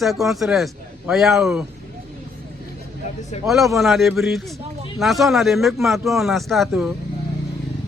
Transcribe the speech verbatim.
seconds rest. Oya. All of una dey breathe. Na so una dey make mouth when una start o.